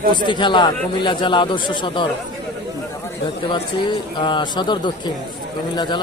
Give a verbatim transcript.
কুস্তি খেলা কুমিল্লা জেলা আদর্শ সদর দেখতে পাচ্ছি, সদর দক্ষিণ কুমিল্লা জেলা।